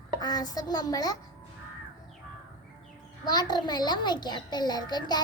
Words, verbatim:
ആസം നമ്മൾ വാട്ടർമെലൺ വയ്ക്കാം. അപ്പം എല്ലാവർക്കും